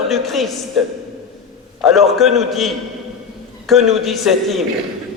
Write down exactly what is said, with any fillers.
du Christ. Alors que nous dit, que nous dit cet hymne?